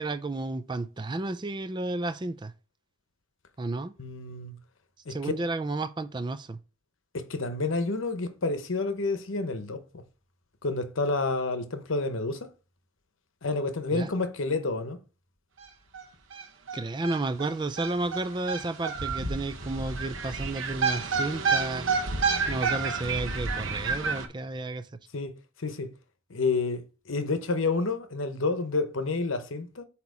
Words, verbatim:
Era como un pantano así lo de la cinta, ¿o no? Mm, es Según yo que, era como más pantanoso. es que también hay uno que es parecido a lo que decía en el dos po. Cuando está la- el templo de Medusa. Hay una cuestión, vienen ¿Ya? como esqueletos, ¿no? Creo, no me acuerdo, solo me acuerdo de esa parte que tenéis como que ir pasando por una cinta. No me acuerdo si había que correr o qué había que hacer. Sí, sí, sí. Eh, y de hecho había uno en el dos donde poníais la cinta